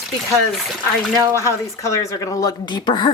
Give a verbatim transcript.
because I know how these colors are going to look deeper